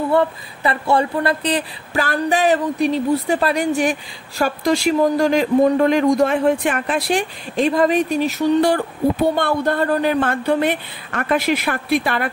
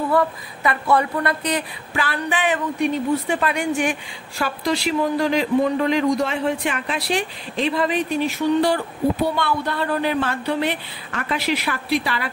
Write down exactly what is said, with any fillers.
অনুভব তার কল্পনাকে প্রাণ দেয় এবং তিনি বুঝতে পারেন যে সপ্তর্ষি মণ্ডলের মণ্ডলের উদয় হয়েছে আকাশে। এইভাবেই তিনি সুন্দর উপমা উদাহরণের মাধ্যমে আকাশের সাতটি তারা